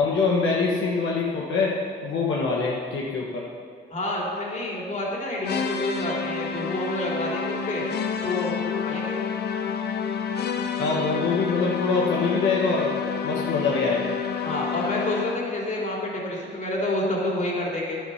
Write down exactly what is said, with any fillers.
हम जो एम्बैरेसिंग वाली फोटो है वो बनवा ले केक के ऊपर। हाँ नहीं वो आते ना एडिटिंग वीडियोस आते हैं तो वो हम लगवा देंगे उस पे तो हाँ वो भी मतलब थोड़ा फनी भी रहेगा और मस्त मजा भी आएगा। हाँ और मैं सोच रहा था कि जैसे वहाँ पे डेकोरेशन वगैरह था वो सब तो वही कर देंगे।